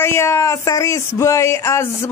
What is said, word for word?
Saya series by Azma.